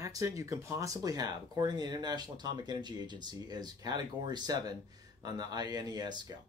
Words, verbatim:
accident you can possibly have, according to the International Atomic Energy Agency, is category seven on the I N E S scale.